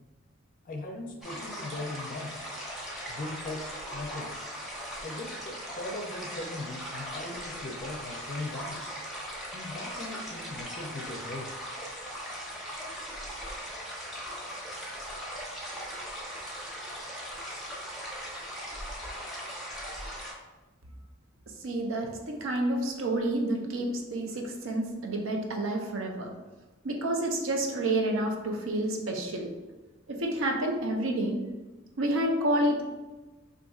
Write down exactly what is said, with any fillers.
I hadn't spoken to Jai in months. Breakfast, nothing. I just thought of him suddenly, and five minutes later, I came back. And not so much message with a word. See, that's the kind of story that keeps the Sixth Sense debate alive forever. Because it's just rare enough to feel special. If it happened every day, we had call it